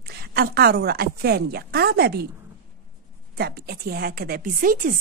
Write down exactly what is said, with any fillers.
القارورة الثانية قام بتعبئتها هكذا بزيت الزيتون